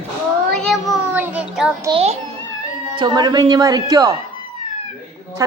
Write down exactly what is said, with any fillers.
ചുമര് മിഞ്ഞ് മരിക്കോ?